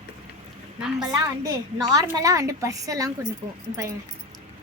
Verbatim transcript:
நம்மலாம் வந்து நார்மலாக வந்து பஸ்ஸெல்லாம் கொண்டு போவோம். இப்போ